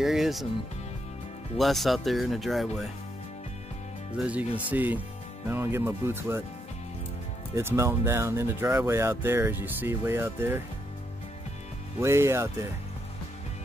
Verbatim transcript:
areas and less out there in the driveway. Because as you can see, I don't want to get my boots wet. It's melting down in the driveway out there, as you see way out there. Way out there.